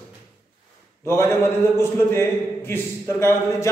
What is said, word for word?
दोघांच्या मध्ये जर घुसलं ते किस तर काय होतं,